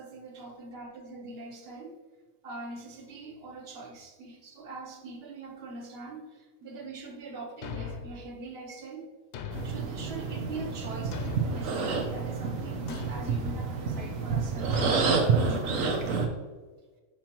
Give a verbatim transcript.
Discussing the topic that is healthy lifestyle, a necessity or a choice. We- So, as people, we have to understand whether we should be adopting a a healthy lifestyle. Should should it be a choice or a necessity? That is something we as human have to decide for ourselves.